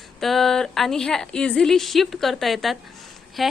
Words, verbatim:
तर आणि ह्या इझिली शिफ्ट करता येतात.